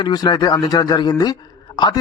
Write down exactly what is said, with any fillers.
News అయితే అందించడం జరిగింది. అతి